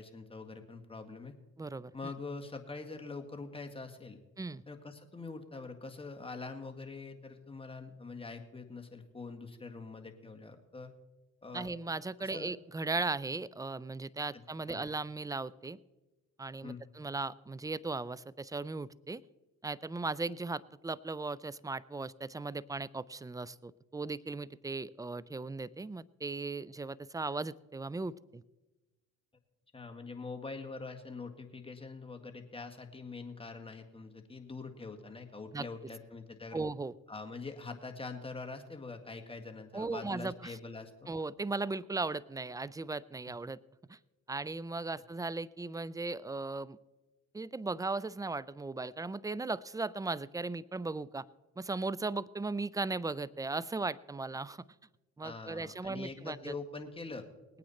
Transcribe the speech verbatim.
चा वगैरे पण प्रॉब्लेम आहे. बरोबर. हं. मग अ, सकाळी जर लवकर उठायचं असेल, हं. तर कसं तुम्ही उठता बरं? कसं अलार्म वगैरे तर तुम्हाला म्हणजे ऐकू येत नसेल फोन दुसऱ्या रूममध्ये ठेवल्यावर. तर अ, नाही, माझ्याकडे कसं एक घड्याळ आहे. अ, म्हणजे त्याच्यामध्ये अच्छा. अलार्म मी लावते आणि मग हं. त्यातून मला म्हणजे येतो आवाज, तर त्याच्यावर मी उठते. नाहीतर मग माझं एक जे हातातलं आपलं वॉच आहे, स्मार्ट वॉच, त्याच्यामध्ये पण एक ऑप्शन असतो. तो देखील मी तिथे अ, ठेवून देते. मग ते जेव्हा त्याचा आवाज येतो, तेव्हा मी उठते. अच्छा, म्हणजे मोबाईलवर असे नोटिफिकेशन वगैरे त्यासाठी मेन कारण आहे तुमचं, की दूर ठेवता नाही का? उठल्या-उठल्या नक्कीच. तुम्ही त्याच्याकडे हो, हो. अ, म्हणजे हाताच्या अंतरावर असते बघा काही-काही जणांचा हो, माझा बाजूलाच पण टेबल असतो. हो, ते मला बिलकुल आवडत नाही. अजिबात नाही आवडत. आणि मग असं झालंय, की म्हणजे अ, म्हणजे ते बघावसंच नाही वाटत मोबाईल. कारण मग ते ना लक्ष जातं माझं, की अरे मी पण बघू का? मग समोरचा बघतोय, मग मी का नाही बघत आहे? असं वाटतं मला. मग हां. त्याच्यामुळे आणि मी ते एकदा बंद ते ओपन केलं